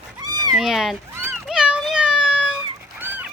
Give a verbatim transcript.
Ayan.